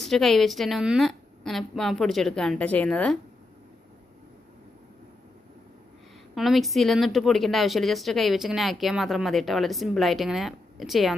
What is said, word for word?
Just കൈ വെച്ചിട്ട് തന്നെ ഒന്ന് അങ്ങനെ പൊടിച്ചെടുക്കുകയാണ് കേട്ടോ ചെയ്യുന്നത്. നമ്മൾ മിക്സിയിലൊന്നും ഇട്ട് പൊടിക്കേണ്ട ആവശ്യമില്ല. ജസ്റ്റ് കൈ വെച്ച് ഇങ്ങനെ ആക്കിയാൽ മാത്രം മതി കേട്ടോ. വളരെ സിമ്പിളായിട്ട് ഇങ്ങനെ ചെയ്യാം.